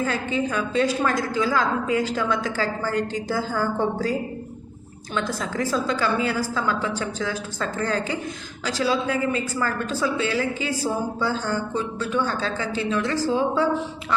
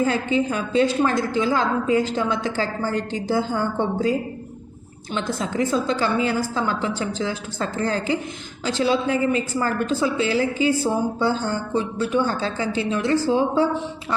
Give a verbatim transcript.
ಹಾಕಿ paste ಮಾಡಿರ್ತೀವಲ್ಲ ಅದನ್ನ paste ಮತ್ತು ಕಟ್ ಮಾಡಿ ಇಟ್ಟಿದ್ದ ಕೊಬ್ಬರಿ ಮತ್ತು ಸಕ್ಕರೆ ಸ್ವಲ್ಪ ಕಮ್ಮಿ ಅನ್ನಿಸ್ತಾ ಮತ್ತೊಂದು ಚಮಚದಷ್ಟು ಸಕ್ಕರೆ ಹಾಕಿ ಚಲೋತ್ನಾಗೆ ಮಿಕ್ಸ್ ಮಾಡಿಬಿಟ್ಟು ಸ್ವಲ್ಪ ಏಲಕ್ಕಿ ಸೋಂಪು ಕುಟ್ಬಿಟ್ಟು ಹಾಕಾಕಂತೀನಿ ನೋಡ್ರಿ. ಸೋಂಪು